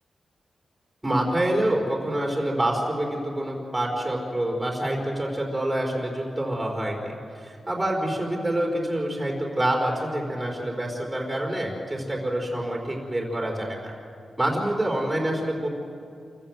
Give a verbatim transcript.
মাথায় এলেও কখনো আসলে বাস্তবে কিন্তু কোনো পাঠচক্র বা সাহিত্য চর্চার দলে আসলে যুক্ত হওয়া হয়নি। আবার বিশ্ববিদ্যালয়ে কিছু সাহিত্য ক্লাব আছে যেখানে আসলে ব্যস্ততার কারণে চেষ্টা করে সময় ঠিক বের করা যায় না। মাঝে মধ্যে অনলাইনে আসলে